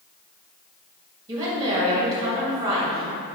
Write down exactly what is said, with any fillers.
You had married on Friday.